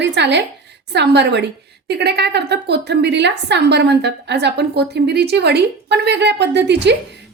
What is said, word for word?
चालेल सांबार वडी। तिकडे काय करतात कोथिंबीरीला सांबार म्हणतात। आज आपण कोथिंबीरीची वडी पण वेगळ्या पद्धतीची